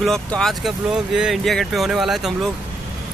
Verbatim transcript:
blog तो आज का ब्लॉग ये इंडिया गेट पे होने वाला है, तो हम लोग